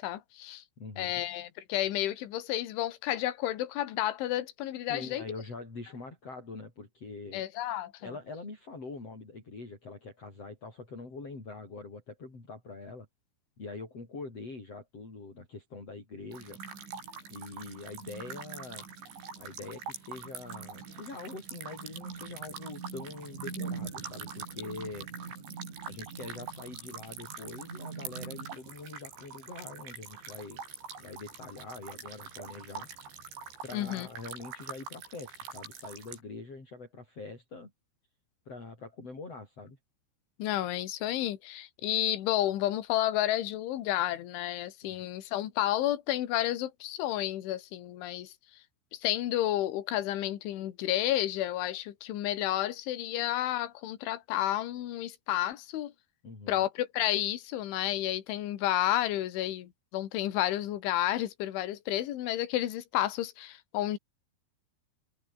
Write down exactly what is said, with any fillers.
tá? Uhum. É, porque aí meio que vocês vão ficar de acordo com a data da disponibilidade da Sim, aí eu igreja. já deixo marcado, né? Porque ela, Exato. ela me falou o nome da igreja que ela quer casar e tal, só que eu não vou lembrar agora. Eu vou até perguntar pra ela. E aí eu concordei já tudo na questão da igreja. E a ideia, a ideia é que seja, que seja algo assim, na igreja não seja algo tão demorado, sabe? Porque a gente quer já sair de lá depois e a galera e todo mundo já com o lugar onde a gente vai, vai detalhar e agora planejar pra Uhum. realmente já ir pra festa, sabe? Saiu da igreja, a gente já vai pra festa pra, pra comemorar, sabe? Não, é isso aí. E, bom, vamos falar agora de lugar, né? Assim, em São Paulo tem várias opções, assim, mas sendo o casamento em igreja, eu acho que o melhor seria contratar um espaço Uhum, próprio para isso, né? E aí tem vários, aí vão ter em vários lugares por vários preços, mas aqueles espaços onde